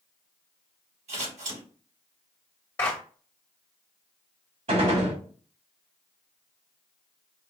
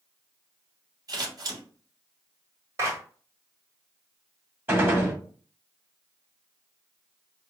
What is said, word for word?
(no speech)